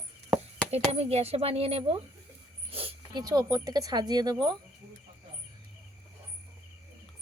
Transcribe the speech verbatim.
এটা আমি গ্যাসে বানিয়ে নেব, কিছু ওপর থেকে সাজিয়ে দেবো।